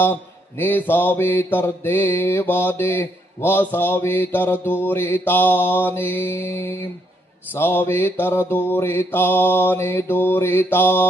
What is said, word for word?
निसवितर्देवदे वसवितर्दुरितानि सवितर्दुरितानि दुरिता